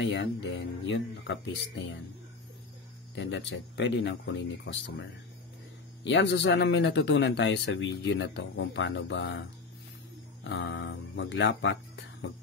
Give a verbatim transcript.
Ayan, then yun, nakapaste na yan. Then that's it. Pwede nang kunin ni customer. Yan, so sana may natutunan tayo sa video na to kung paano ba uh, maglapat, mag